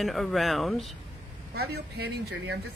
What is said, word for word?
around. While you're panning, Julie, I'm just